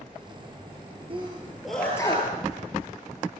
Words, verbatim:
(no speech)